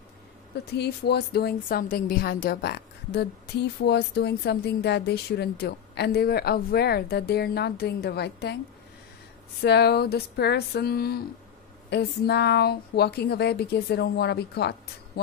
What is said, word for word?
The thief was doing something behind their back. The thief was doing something that they shouldn't do, and they were aware that they are not doing the right thing. So this person is now walking away because they don't want to be caught.